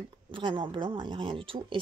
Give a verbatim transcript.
vraiment blanc, il n'y a rien du tout. Et